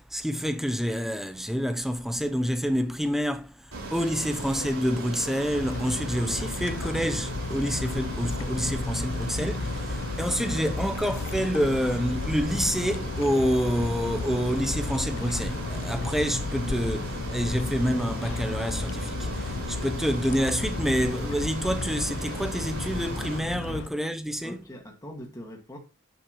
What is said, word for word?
Ce qui fait que j'ai euh, j'ai l'accent français. Donc j'ai fait mes primaires au lycée français de Bruxelles. Ensuite j'ai aussi fait le collège au lycée, au, au lycée français de Bruxelles. Et ensuite j'ai encore fait le, le lycée au, au lycée français de Bruxelles. Après je peux te... Et j'ai fait même un baccalauréat scientifique. Je peux te donner la suite, mais vas-y, toi, tu- c'était quoi tes études primaires, euh, collège, lycée? Ok, attends de te répondre.